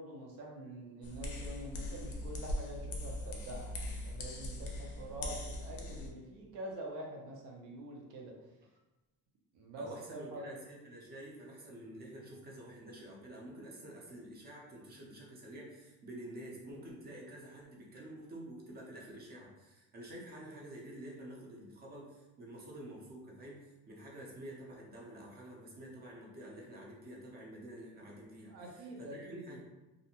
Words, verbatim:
مثلا للناس ممكن يكون كل حاجة تشوفها تصدقها، لازم تفتح وراها وتتأكد إن في كذا واحد مثلا بيقول كده. او بس احسن من كده يا طبعا. سيف، انا شايف انا احسن من ان احنا نشوف كذا واحد ناشر او كده، او ممكن اصلا اصل الاشاعه بتنتشر بشكل سريع بين الناس، ممكن تلاقي كذا حد بيتكلم وت- وتبقى في الاخر اشاعه. انا شايف حل حاجه زي دي، اللي احنا ناخد الخبر من مصادر موثوقه، فاهم؟ من حاجه رسميه تبع الدوله، او حاجه رسميه تبع المنطقه اللي احنا قاعدين فيها، تبع المدينه اللي احنا قاعدين فيها. أكيد فده أكيد. يكون حاجه.